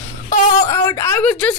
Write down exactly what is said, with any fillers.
Oh, I was just